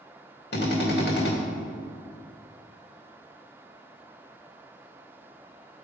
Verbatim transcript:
(no speech)